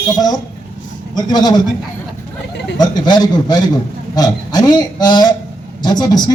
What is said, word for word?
वरती बघा वरती वरती व्हेरी गुड व्हेरी गुड हा आणि ज्याचं बिस्किट